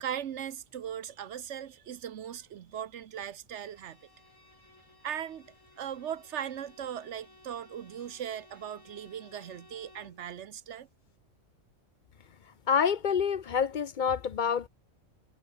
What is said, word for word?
kindness towards ourselves is the most important lifestyle habit. And uh, what final thought, like thought, would you share about living a healthy and balanced life? I believe health is not about